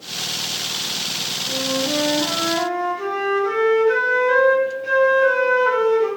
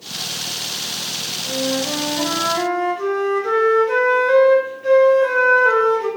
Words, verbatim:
(no speech)